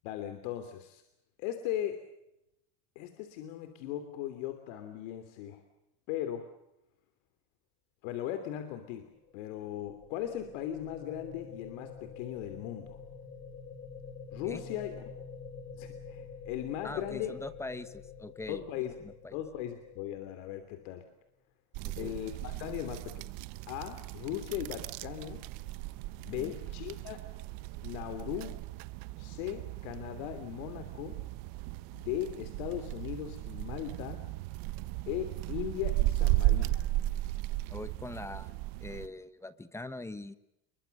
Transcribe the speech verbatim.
Dale, entonces. Este, este si no me equivoco, yo también sé. Pero, pues lo voy a atinar contigo. Pero, ¿cuál es el país más grande y el más pequeño del mundo? Rusia y... El más ah, grande... ok, son dos países. Okay. Dos países, dos países. Dos países voy a dar, a ver qué tal. El más grande y el más pequeño. A, Rusia y Vaticano. B, China, Nauru. C, Canadá y Mónaco. D, Estados Unidos y Malta. E, India y San Marino. Voy con la eh, Vaticano y